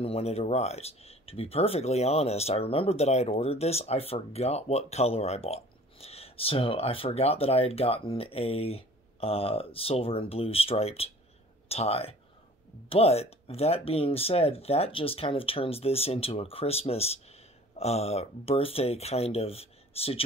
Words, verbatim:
when it arrives. To be perfectly honest, I remembered that I had ordered this. I forgot what color I bought. So I forgot that I had gotten a uh, silver and blue striped tie. But that being said, that just kind of turns this into a Christmas uh, birthday kind of situation.